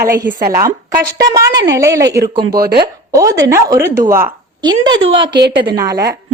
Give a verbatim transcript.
அலைஹிஸ்ஸலாம் கஷ்டமான நிலையில இருக்கும் போது ஓதுன ஒரு துவா. இந்த துவா கேட்டதுனால